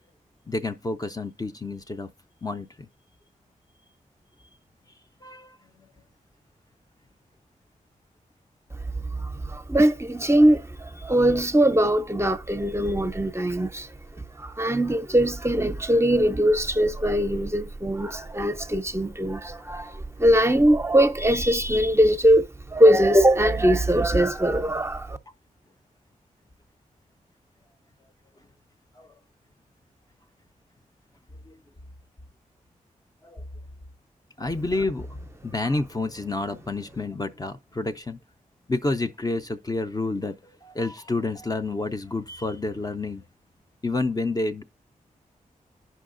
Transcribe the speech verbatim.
They can focus on teaching instead of monitoring. But teaching also about adapting the modern times. And teachers can actually reduce stress by using phones as teaching tools, allowing quick assessment, digital quizzes, and research as well. I believe banning phones is not a punishment but a protection because it creates a clear rule that helps students learn what is good for their learning even when they